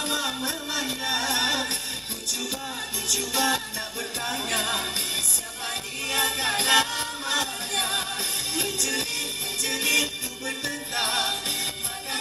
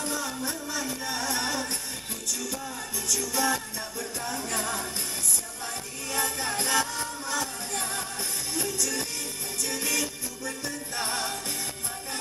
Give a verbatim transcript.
mama manja. Ku coba, ku coba nak bertanya, siapa dia kan namanya? Menjerit, menjerit ku bertentang.